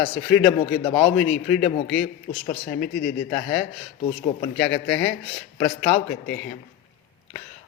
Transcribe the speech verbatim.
से फ्रीडम होके, दबाव में नहीं, फ्रीडम होके उस पर सहमति दे देता है तो उसको अपन क्या कहते हैं, प्रस्ताव कहते हैं।